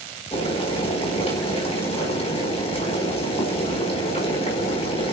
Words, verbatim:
(no speech)